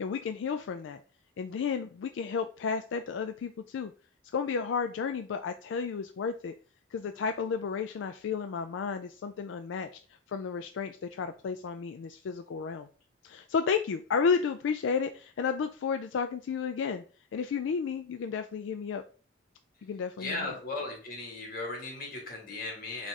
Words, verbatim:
and we can heal from that. And then we can help pass that to other people too. It's going to be a hard journey, but I tell you, it's worth it, because the type of liberation I feel in my mind is something unmatched from the restraints they try to place on me in this physical realm. So thank you. I really do appreciate it. And I look forward to talking to you again. And if you need me, you can definitely hit me up. You can definitely. Yeah, well, if you need, if you ever need me, you can D M me. And